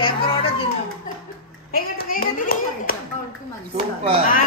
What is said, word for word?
Super.